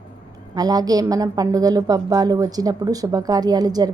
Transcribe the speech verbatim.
అలాగే మనం పండుగలు పబ్బాలు వచ్చినప్పుడు శుభకార్యాలు జరుపు